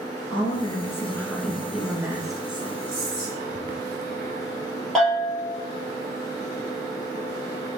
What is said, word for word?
All of the dancing behind you are masked slaves.